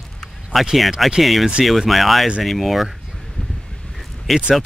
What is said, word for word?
I can't. I can't even see it with my eyes anymore. It's up